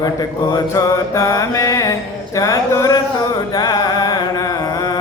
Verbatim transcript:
ભટકો છો તમે ચતુર સુજાણ.